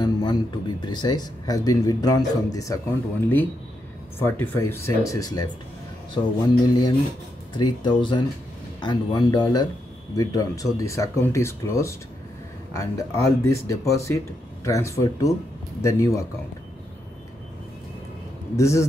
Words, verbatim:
one to be precise, has been withdrawn from this account. Only forty-five cents is left. So one million three thousand and one dollar withdrawn. So this account is closed and all this deposit transferred to the new account. This is